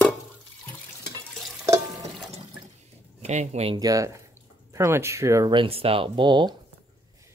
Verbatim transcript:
Okay, when you got pretty much your rinsed out bowl,